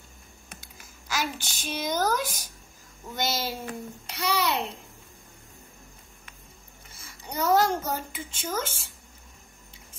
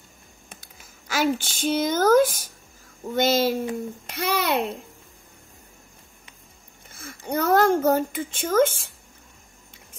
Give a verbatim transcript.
and choose winter. Now I'm going to choose